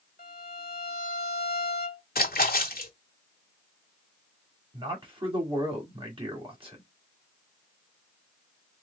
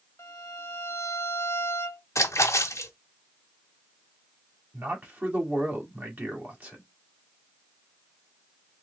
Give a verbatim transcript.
Not for the world, my dear Watson.